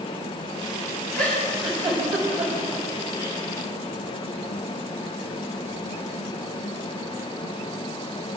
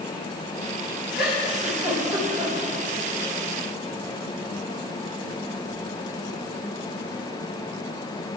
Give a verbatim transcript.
(no speech)